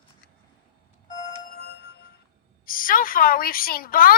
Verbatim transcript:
So far, we've seen bones.